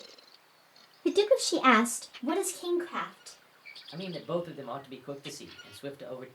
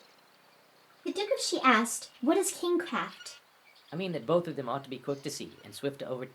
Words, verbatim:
The Duke of She asked, "What is kingcraft?" I mean that both of them ought to be quick to see and swift to over